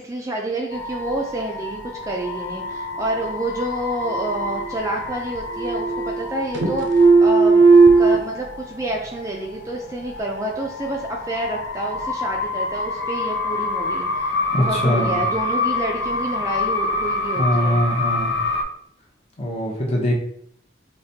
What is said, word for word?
इसलिए शादी करी क्योंकि वो सहेलेगी, कुछ करेगी नहीं। और वो जो चालाक वाली होती है उसको पता था ये तो आ, मतलब कुछ भी एक्शन ले लेगी तो इससे नहीं करूँगा, तो उससे बस अफेयर रखता है, उससे शादी करता है। उस पर ये पूरी मूवी बहुत अच्छा बढ़िया है। दोनों की लड़कियों की लड़ाई हुई हुई भी होती है। हाँ हाँ। ओ फिर तो देख